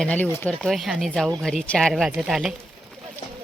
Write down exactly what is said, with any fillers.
Finally उतरतोय आणि जाऊ घरी. चार वाजत आले.